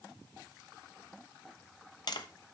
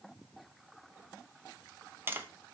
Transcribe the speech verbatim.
(no speech)